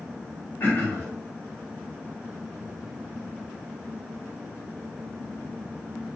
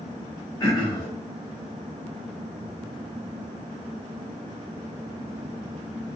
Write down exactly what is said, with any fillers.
(no speech)